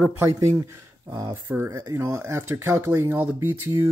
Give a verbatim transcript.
piping uh, for, you know, after calculating all the B T Us